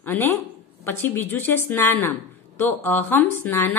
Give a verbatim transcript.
અને પછી બીજું છે સ્નાનમ, તો અહમ સ્નાનમ